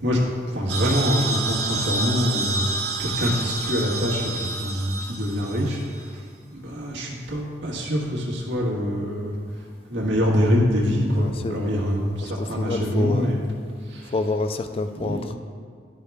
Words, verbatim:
Moi, je pense vraiment, hein, je pense sincèrement, euh, quelqu'un qui se tue à la tâche, quelqu'un qui devient riche, bah, je suis pas, pas sûr que ce soit le, la meilleure des, des vies. Quoi. Alors, il y a un certain achèvement, mais... Il faut avoir un certain point entre.